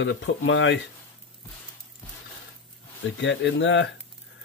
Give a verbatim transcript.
I'm going to put my baguette in there.